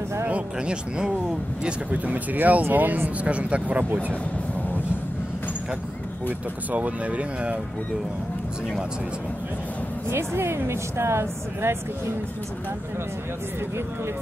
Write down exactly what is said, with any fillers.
Да? Ну, конечно, ну, есть какой-то материал, но он, скажем так, в работе. Вот. Как будет только свободное время, буду заниматься этим. Есть ли мечта сыграть с какими-нибудь музыкантами, дистрибьют коллектив?